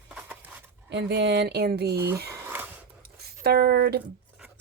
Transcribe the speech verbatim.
And then in the third